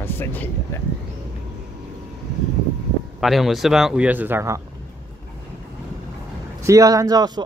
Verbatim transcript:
神奇的。八点五十分，五月十三号。十一二三之后说。